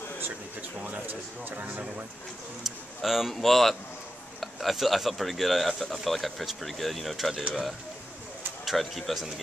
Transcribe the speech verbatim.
certainly pitched well enough to, to earn another win? Um, well, I, I feel I felt pretty good. I, I, felt, I felt like I pitched pretty good. You know, tried to uh, tried to keep us in the game.